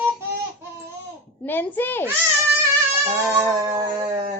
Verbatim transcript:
Nancy. Uh...